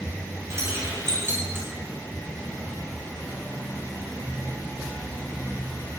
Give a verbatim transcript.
(no speech)